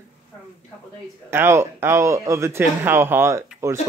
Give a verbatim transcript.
from a couple days ago. Out, out of a ten, how hot or